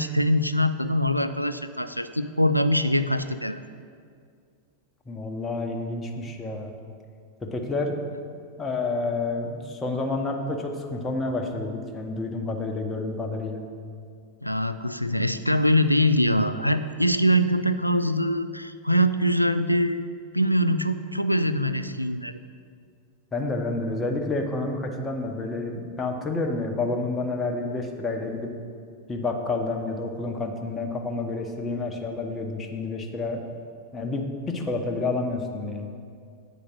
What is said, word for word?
Şehrin içine atladım. Orada arkadaşla karşılaştık. Oradan bir şekilde kaçtık yani. Vallahi ilginçmiş ya. Köpekler eee, son zamanlarda da çok sıkıntı olmaya başladı. Yani duyduğum kadarıyla, gördüğüm kadarıyla. Ya haklısın ya. Eskiden böyle değildi ya. Her eskiden köpek azdı. Hayat güzeldi. Bilmiyorum, çok çok özledim ben eski günleri. Ben de ben de özellikle ekonomik açıdan da böyle ben hatırlıyorum ya babamın bana verdiği beş lirayla gidip bir bakkaldan ya da okulun kantininden kafama göre istediğim her şeyi alabiliyordum. Şimdi beş lira yani bir, bir çikolata bile alamıyorsun yani.